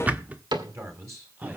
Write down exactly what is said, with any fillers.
Darva's I